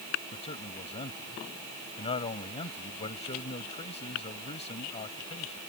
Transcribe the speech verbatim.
It certainly was empty. And not only empty, but it showed no traces of recent occupation.